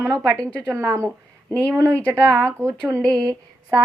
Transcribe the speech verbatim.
పఠించుచున్నాము. నీవును ఇచ్చట కూర్చుండి